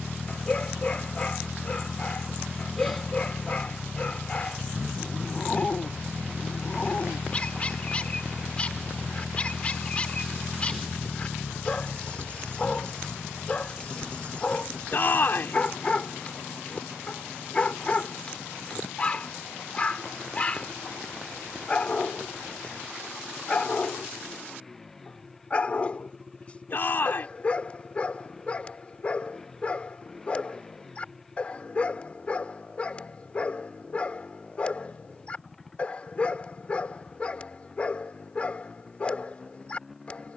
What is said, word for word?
(no speech)